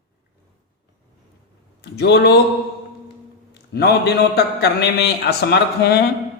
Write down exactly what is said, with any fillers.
जो लोग नौ दिनों तक करने में असमर्थ हों